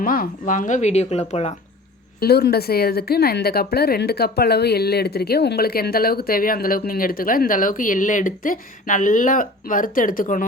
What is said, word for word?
அம்மா வாங்க வீடியோக்குள்ளே போகலாம். எள்ளுருண்டை செய்கிறதுக்கு நான் இந்த கப்பில் ரெண்டு கப் அளவு எள்ளு எடுத்திருக்கேன். உங்களுக்கு எந்த அளவுக்கு தேவையோ அந்த அளவுக்கு நீங்கள் எடுத்துக்கலாம். இந்த அளவுக்கு எள்ளு எடுத்து நல்லா வறுத்து எடுத்துக்கணும்.